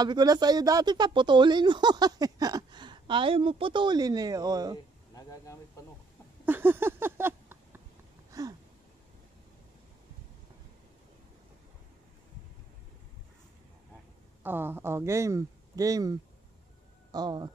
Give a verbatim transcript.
Sabi ko na sa'yo dati pa, putulin mo. Ayaw mo putulin eh. O. Nagagamit pa no. Oh, oh, game, game. Oh.